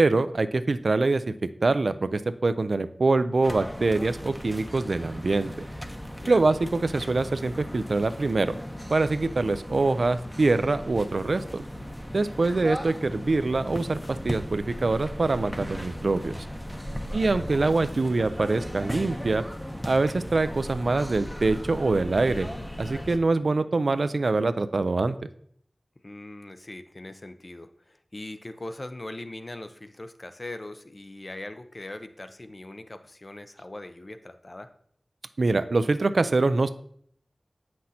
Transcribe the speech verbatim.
Pero hay que filtrarla y desinfectarla porque este puede contener polvo, bacterias o químicos del ambiente. Y lo básico que se suele hacer siempre es filtrarla primero, para así quitarles hojas, tierra u otros restos. Después de esto hay que hervirla o usar pastillas purificadoras para matar los microbios. Y aunque el agua lluvia parezca limpia, a veces trae cosas malas del techo o del aire, así que no es bueno tomarla sin haberla tratado antes. Mm, sí, tiene sentido. ¿Y qué cosas no eliminan los filtros caseros? ¿Y hay algo que debe evitar si mi única opción es agua de lluvia tratada? Mira, los filtros caseros no